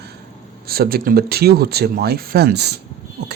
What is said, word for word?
Subject number two হচ্ছে my friends. Okay,